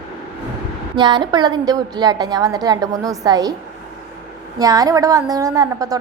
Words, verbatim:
ഞാനിപ്പോൾ ഉള്ളത് എൻ്റെ വീട്ടിലാട്ടോ. ഞാൻ വന്നിട്ട് രണ്ട് മൂന്ന് ദിവസമായി. ഞാനിവിടെ വന്നതെന്ന് പറഞ്ഞപ്പോൾ